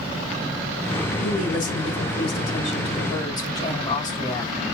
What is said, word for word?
Louis listened with increased attention to the words from Janet Austriac.